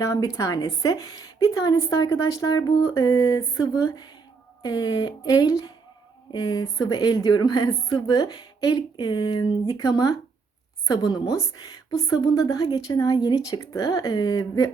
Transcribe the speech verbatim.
bir tanesi. Bir tanesi de arkadaşlar bu e, sıvı e, el e, sıvı el diyorum sıvı el e, yıkama sabunumuz. Bu sabun da daha geçen ay yeni çıktı e, ve